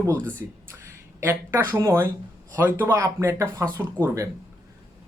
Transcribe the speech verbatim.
বলতেছি, একটা সময় হয়তোবা আপনি একটা ফাস্টফুড করবেন,